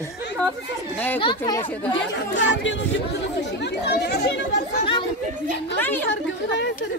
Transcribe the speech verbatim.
नहीं कुछ ऐसे था